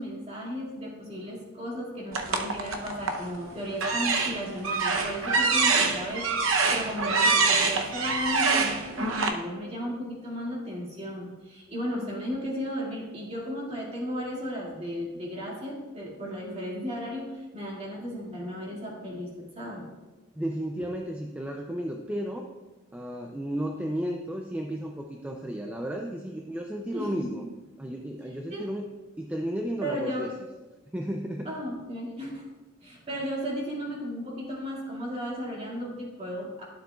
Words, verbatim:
mensajes de posibles cosas que nos pueden llegar a pasar, como teorías conspiracionales, pero como me llama un poquito más la atención. Y bueno, usted me dijo que se iba a dormir, y yo como todavía tengo varias horas de, de gracia, de, por la diferencia de horario, me dan ganas de sentarme a ver esa peli. ¿Usted sabe? Definitivamente sí te la recomiendo, pero uh, no te miento, sí empieza un poquito fría. La verdad es que sí, yo, yo sentí lo mismo. Yo, yo sentí lo mismo y terminé viéndola dos veces. Oh, okay. Pero yo estoy diciéndome como un poquito más cómo se va desarrollando, tipo,